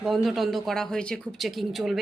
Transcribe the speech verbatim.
বন্ধ টন্ধ করা হয়েছে, খুব চেকিং চলবে।